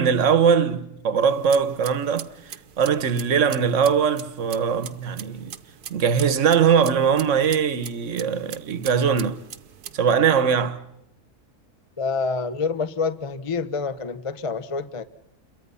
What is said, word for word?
من الاول خبرات بقى والكلام ده. قريت الليله من الاول، ف يعني جهزنا لهم قبل ما هم ايه ي- يجهزوا لنا، سبقناهم يعني. ده غير مشروع التهجير ده، انا ما كلمتكش على مشروع التهجير.